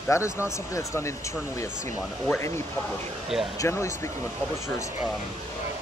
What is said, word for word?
That is not something that's done internally at CMON or any publisher. Yeah. Generally speaking, when publishers um,